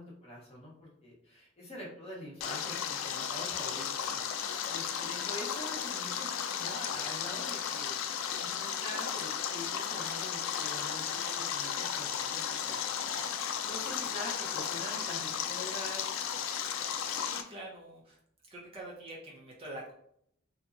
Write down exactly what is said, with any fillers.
tu corazón, ¿no? Porque ese recuerdo de la infancia con tus avatares favoritos, este, por eso sentimientos asociados al lado de que encontrar o seguir sonando de experimento con sentimientos terapéuticos. No sé si claro que funcionan las escuelas. Sí, claro. Creo que cada día que me meto a la